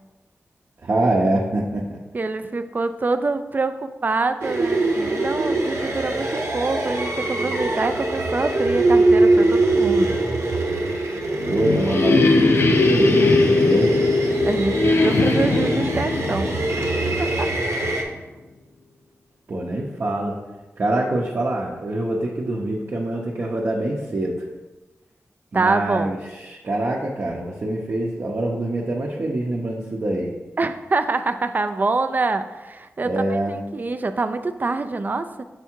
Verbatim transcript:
Ah, é. E ele ficou todo preocupado, né? Ele, não, a vida dura muito pouco, a gente tem que aproveitar e começou a abrir a carteira para todo mundo. Pô, é uma maluquice isso aí, entendeu? A gente viu prejuízo de testão. Pô, nem fala. Caraca, eu vou te falar, hoje eu vou ter que dormir porque amanhã eu tenho que acordar bem cedo. Tá bom. Mas, caraca, cara, você me fez. Agora eu vou dormir até mais feliz lembrando disso daí. Bom, né? Eu também tenho que É. ir, já tá muito tarde, nossa.